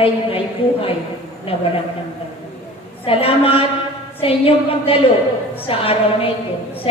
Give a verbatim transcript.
ay naibuhay na walang hanggan. Salamat sa inyong pagdalo sa araw na ito.